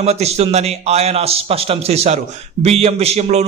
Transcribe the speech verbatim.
అనుమతిస్తుందని ఆయన స్పష్టం చేశారు. బియ్యం విషయంలో